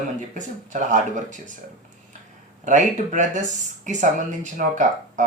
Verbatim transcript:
అని చెప్పేసి చాలా హార్డ్ వర్క్ చేశారు. రైట్ బ్రదర్స్కి సంబంధించిన ఒక